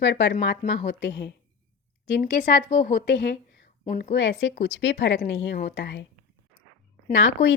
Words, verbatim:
ईश्वर परमात्मा होते हैं। जिनके साथ वो होते हैं उनको ऐसे कुछ भी फर्क नहीं होता है, ना कोई